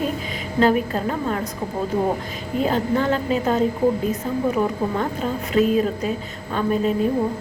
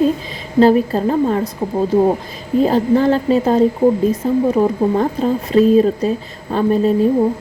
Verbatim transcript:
ನವೀಕರಣ ಮಾಡಿಸ್ಕೋಬೋದು. ಈ ಹದಿನಾಲ್ಕನೇ ತಾರೀಕು ಡಿಸೆಂಬರ್ವರೆಗೂ ಮಾತ್ರ ಫ್ರೀ ಇರುತ್ತೆ. ಆಮೇಲೆ ನೀವು